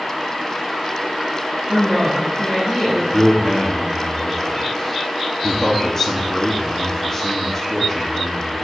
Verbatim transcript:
The old man nodded his head. He thought that some brave enough to sing and stretch in the wind